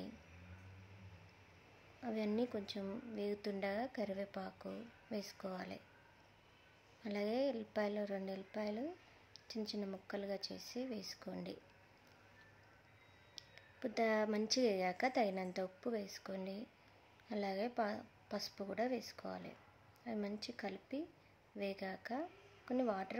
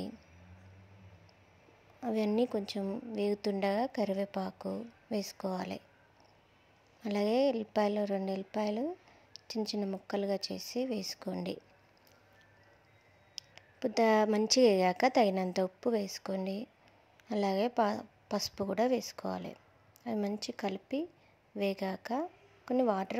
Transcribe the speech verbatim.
అవన్నీ కొంచెం వేగుతుండగా కరివేపాకు వేసుకోవాలి. అలాగే ఎల్లిపాయలు రెండు ఎల్లిపాయలు చిన్న చిన్న ముక్కలుగా చేసి వేసుకోండి. ఇప్పుడు మంచిగా వేగాక తగినంత ఉప్పు వేసుకోండి. అలాగే ప పసుపు కూడా వేసుకోవాలి. అవి మంచి కలిపి వేగాక కొన్ని వాటర్